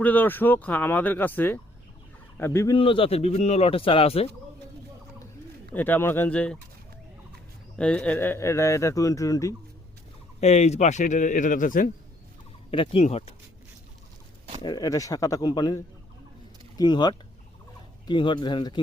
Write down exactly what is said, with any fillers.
প্রিয় দর্শক, আমাদের কাছে বিভিন্ন জাতের বিভিন্ন লটের চারা আছে। এটা আমার কাছে যে এটা এটা টোয়েন্টি টোয়েন্টি এই যে পাশে এটা এটা দেখতেছেন, এটা কিং হট, এটা শাকাতা কোম্পানির কিং হট কিং হট